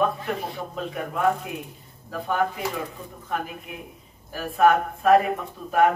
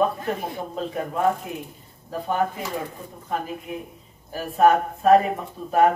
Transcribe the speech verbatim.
वक्त मुकम्मल करवा के दफातर और कुतुब खाने के साथ सारे मखतूतात